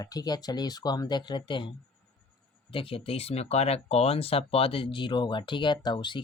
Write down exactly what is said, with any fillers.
ठीक है, चलिए इसको हम देख लेते हैं। देखिए तो इसमें कह रहा है कौन सा पद जीरो होगा, ठीक है, तो उसी